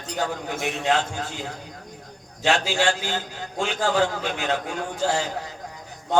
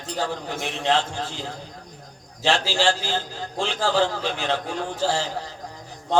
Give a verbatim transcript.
का बन पे मेरी नात ऊंची है, जाति जाति कुल का भ्रम पे मेरा कुल ऊंचा है।